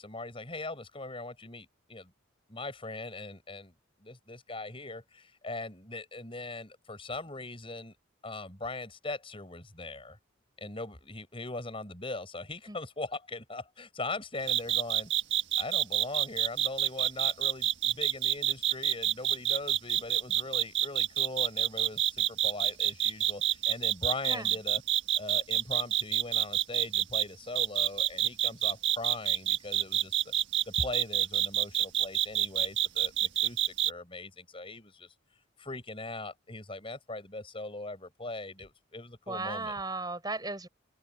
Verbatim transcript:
So Marty's like, hey, Elvis, come over here. I want you to meet, you know, my friend and, and this, this guy here. And, th- and then for some reason, uh, Brian Stetzer was there and nobody, he, he wasn't on the bill. So he comes walking up. So I'm standing there going, I don't belong here. I'm the only one not really big in the industry and nobody knows me, but it was really, really cool. And everybody was super polite as usual. And then Brian yeah. did a uh, impromptu. He went on a stage and played a solo and he comes off crying because it was just the, the play. There's an emotional place anyways, but the, the acoustics are amazing. So he was just freaking out. He was like, man, that's probably the best solo I ever played. It was, it was a cool wow, moment. Wow. That is